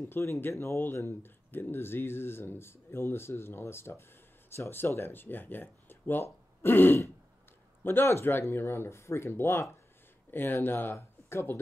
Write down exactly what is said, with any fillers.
including getting old and getting diseases and illnesses and all that stuff. So, cell damage, yeah, yeah. Well, my dog's dragging me around the freaking block, and uh, a couple